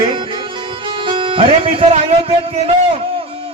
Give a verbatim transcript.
अरे मी जर अयोध्येत गेलो